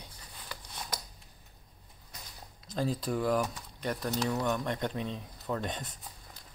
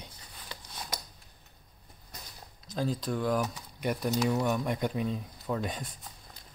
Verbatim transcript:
I need to uh, get a new um, iPad mini for this.